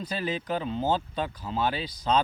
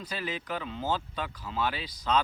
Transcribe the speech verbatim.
से लेकर मौत तक हमारे साथ